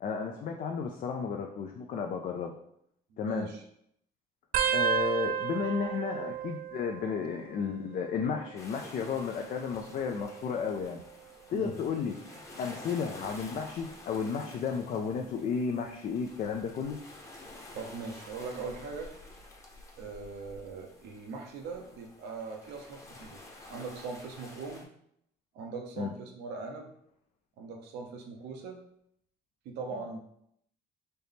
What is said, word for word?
انا أنا سمعت عنه بس الصراحه ما جربتوش، ممكن ابقى اجربه. تمام. ماشي. آه، بما ان احنا اكيد آه، بن- ال- المحشي المحشي يعتبر من الاكلات المصريه المشهوره قوي يعني. تقدر تقول لي امثله عن المحشي، او المحشي ده مكوناته ايه، محشي ايه، الكلام ده كله؟ طب ماشي، هقول لك أول حاجة. آه المحشي ده بيبقى فيه أصناف كتير. عندك صنف اسمه كروم، عندك صنف امم. اسمه ورق عنب، عندك صنف اسمه كوسة. في طبعا